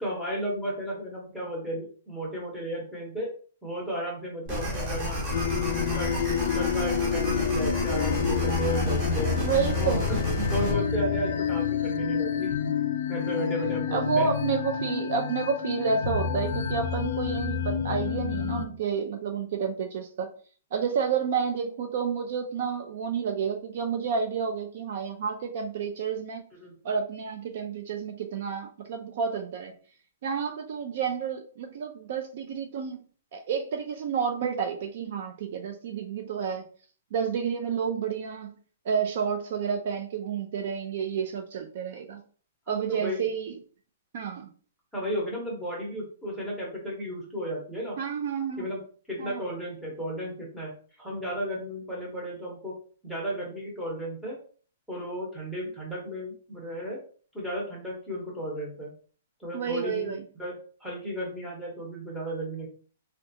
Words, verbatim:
तो हमारे लोग बस है ना सब क्या बोलते हैं मोटे मोटे लेयर्स पहनते, वो तो आराम से मतलब बोलते अरे आज तो काम भी ठंडी नहीं लगती घर पे बैठे बैठे। अब वो अपने को फील अपने को फील ऐसा होता है क्योंकि अपन को ये आइडिया नहीं है ना उनके मतलब उनके टेम्परेचर्स का। अब जैसे अगर मैं देखूँ तो मुझे उतना वो नहीं लगेगा क्योंकि अब मुझे आइडिया हो गया कि हाँ यहाँ के टेम्परेचर्स में और अपने यहाँ के टेम्परेचर्स में कितना मतलब बहुत अंतर है। यहाँ पे तो जनरल मतलब दस डिग्री तो एक तरीके से नॉर्मल टाइप है कि हाँ ठीक है दस ही डिग्री तो है, दस डिग्री में लोग बढ़िया शॉर्ट्स वगैरह पहन के घूमते रहेंगे, ये सब चलते रहेगा। अब तो जैसे भाई ही हाँ हाँ भाई हो गया ना, मतलब बॉडी भी उस उस है ना टेम्परेचर की यूज टू हो जाती है ना, हाँ हाँ कि मतलब कितना हाँ टॉलरेंस है, टॉलरेंस कितना है। हम ज्यादा गर्मी में पले पड़े तो हमको ज्यादा गर्मी की टॉलरेंस है, और वो ठंडे ठंडक में रहे तो ज्यादा ठंडक की उनको टॉलरेंस है। तो मतलब वही थोड़ी वही भी वही गर, हल्की गर्मी आ जाए तो भी उनको ज्यादा गर्मी